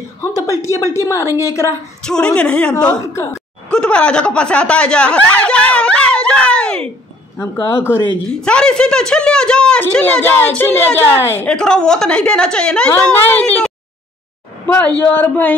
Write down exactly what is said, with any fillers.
हम तो पलटिए पलटिए मारेंगे एकरा, छोड़ेंगे नहीं हम तो। कुतुब राजा को पास हटाया जाए, हटाया जाए, हटाया जाए। हम क्या करें जी? सारी सीटें छीन लिया जाए, छीन लिया जाए, छीन लिया जाए। एकरा वोट नहीं देना चाहिए, नहीं भाई और भाई